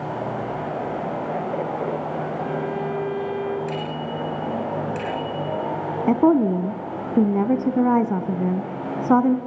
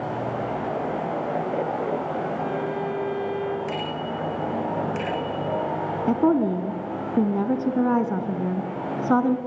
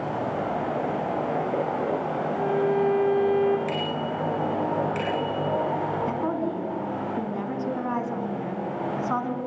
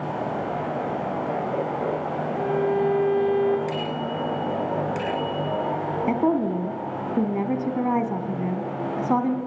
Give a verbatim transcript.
Eponine, who never took her eyes off of him, saw them